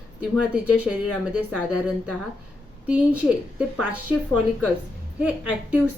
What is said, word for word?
तेव्हा तिच्या शरीरामध्ये साधारणतः तीनशे ते पाचशे फॉलिकल्स हे ॲक्टिव्ह